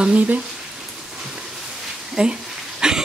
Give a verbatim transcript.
咪呗，哎。